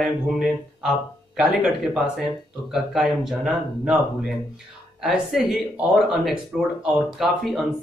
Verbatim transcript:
घूमने, आप कालीकट के पास हैं तो कक्कायम जाना ना भूलें। ऐसे ही और अनएक्सप्लोर्ड और काफी